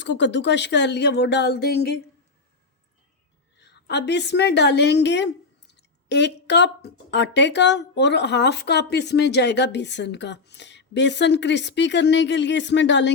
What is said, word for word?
उसको कद्दूकश कर लिया वो डाल देंगे। अब इसमें डालेंगे एक कप आटे का और हाफ कप इसमें जाएगा बेसन का। बेसन क्रिस्पी करने के लिए इसमें डालेंगे